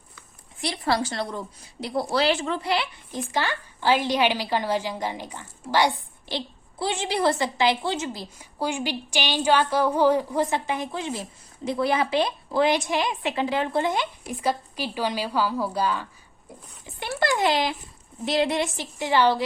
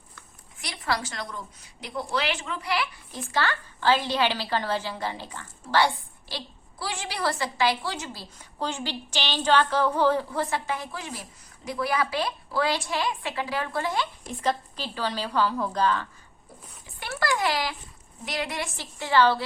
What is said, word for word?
सिर्फ functional group. देखो OH group है, इसका अल्डिहाइड में कन्वर्जन करने का, बस एक कुछ भी हो सकता है, कुछ भी कुछ भी चेंज हो हो सकता है, कुछ भी। देखो यहाँ पे OH है, सेकेंडरी अल्कोहल है, इसका कीटोन में फॉर्म होगा। सिंपल है, धीरे धीरे सीखते जाओगे।